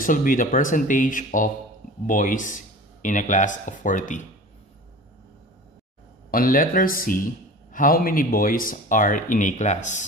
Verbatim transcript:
This will be the percentage of boys in a class of forty. On letter C, how many boys are in a class?